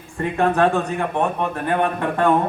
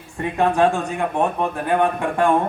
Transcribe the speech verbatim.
श्रीकांत जाधव जी का बहुत बहुत धन्यवाद करता हूँ।